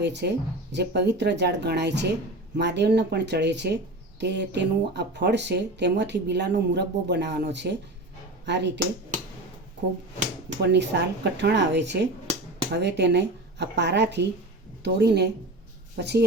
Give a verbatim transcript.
છે જે પવિત્ર ઝાડ ગણાય છે, મહાદેવને પણ ચડે છે, તે તેનું આ ફળ છે, તેમાંથી બીલાનો મુરબ્બો બનાવવાનો છે। આ રીતે ખૂબ ઉપરની સાલ કઠણ આવે છે। હવે તેને આ પારાથી તોડીને પછી